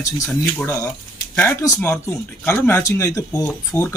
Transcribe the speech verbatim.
Matchings అన్నీ కూడా patterns మారుతూ ఉంటాయి. కలర్ మ్యాచింగ్ అయితే ఫోర్ ఫోర్